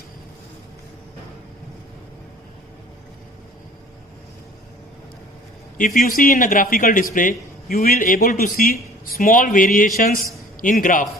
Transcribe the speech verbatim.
If you see in the graphical display, you will able to see small variations in graph.